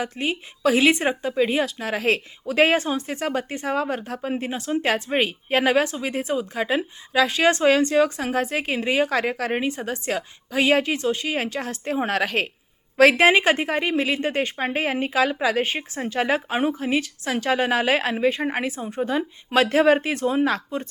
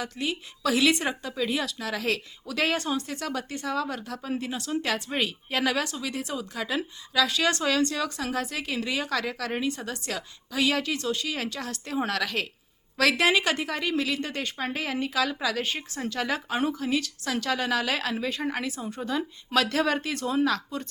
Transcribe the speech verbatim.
भारतातली पहिलीच रक्तपेढी असणार आहे। उद्या या संस्थेचा बत्तीसावा वर्धापन दिन असून त्याचवेळी या नव्या सुविधेचं उद्घाटन राष्ट्रीय स्वयंसेवक संघाचे केंद्रीय कार्यकारिणी सदस्य भैयाजी जोशी यांच्या हस्ते होणार आहे। वैज्ञानिक अधिकारी मिलिंद देशपांडे यांनी काल प्रादेशिक संचालक अणु खनिज संचालनालय अन्वेषण आणि संशोधन मध्यवर्ती झोन नागपूर